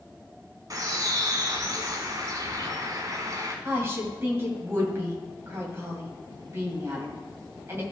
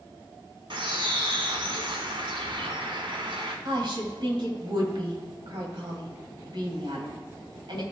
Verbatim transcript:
I should think it would be, cried Polly, beaming at him. And if